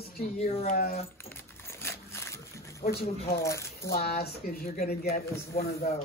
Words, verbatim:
to your, uh, what you would call it, flask is you're going to get is one of those.